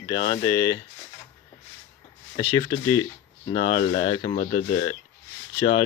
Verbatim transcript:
ਦਿਆਂ ਦੇ ਸ਼ਿਫਟ ਦੀ ਨਾਲ ਲੈ ਕੇ ਮਦਦ ਚਾਰ